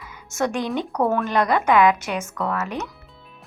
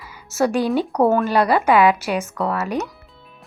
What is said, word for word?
So దీన్ని cone లాగా తయారు చేసుకోవాలి.